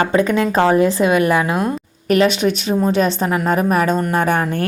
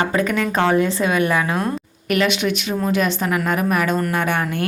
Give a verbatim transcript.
అప్పటికి నేను కాల్ చేసి వెళ్ళాను, ఇలా స్టిచ్ రిమూవ్ చేస్తానన్నారు మేడం ఉన్నారా అని.